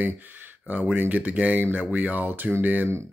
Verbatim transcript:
Uh, we didn't get the game that we all tuned in